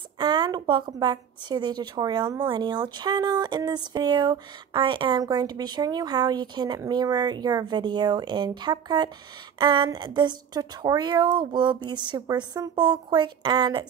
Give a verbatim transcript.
And welcome back to the Tutorial Millennial channel. In this video, I am going to be showing you how you can mirror your video in CapCut. And this tutorial will be super simple, quick, and